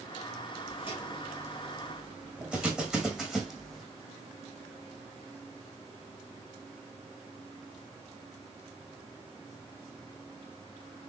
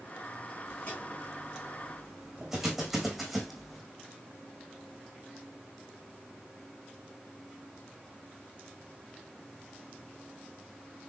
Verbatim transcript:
(no speech)